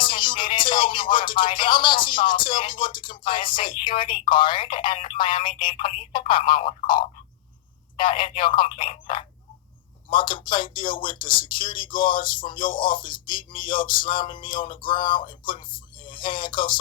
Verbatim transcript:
asking you to tell me what to complain. I'm asking you to tell me what the complaint says. Security guard and Miami-Dade Police Department was called. That is your complaint, sir. My complaint deal with the security guards from your office beating me up, slamming me on the ground, and putting handcuffs on